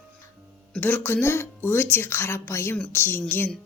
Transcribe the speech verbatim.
бір күні өте қарапайым киінген